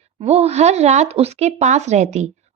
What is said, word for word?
वो हर रात उसके पास रहती